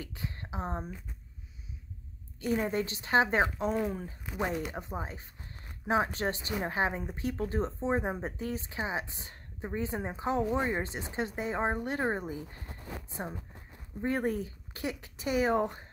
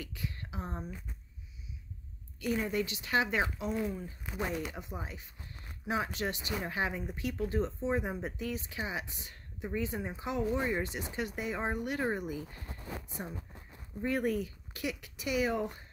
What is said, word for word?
um, you know, they just have their own way of life. Not just, you know, having the people do it for them, but these cats, the reason they're called warriors is because they are literally some really kick-tail